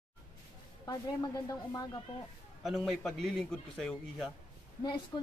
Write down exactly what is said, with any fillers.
Padre, magandang umaga po. Anong may paglilingkod ko sa iyo, iha? Na-school